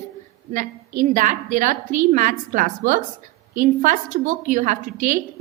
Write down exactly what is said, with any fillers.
in that there are three maths classworks. In first book you have to take